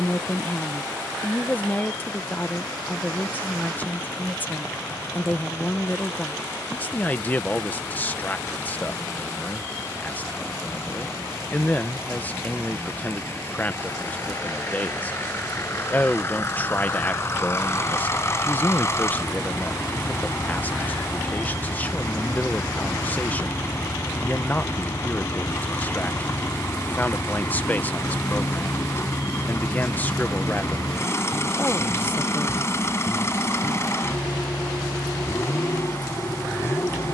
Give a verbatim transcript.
Nathan Hamlet, and he was married to the daughter of a rich merchant in the town, and they had one little daughter. What's the idea of all this distracted stuff? Right? Asked him. And then, as Henry pretended to be cramped over his book in the days, oh, don't try to act firm. She's the only person you ever met who took up passive expectations and show in the middle of conversation, yet not be irritated or distracted. He found a blank space on his program and began to scribble rapidly. Oh,